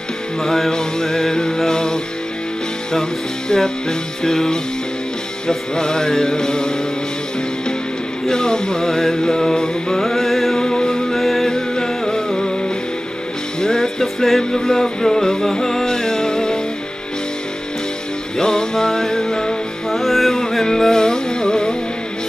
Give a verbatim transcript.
My only love, come step into the fire. You're my love, my only love. Let the flames of love grow ever higher. You're my love, my only love.